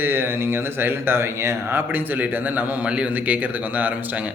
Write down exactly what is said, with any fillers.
நீங்கள் வந்து சைலண்ட் ஆவீங்க அப்படின்னு சொல்லிட்டு வந்து நம்ம மல்லி வந்து கேட்கறதுக்கு வந்து ஆரம்பிச்சிட்டாங்க.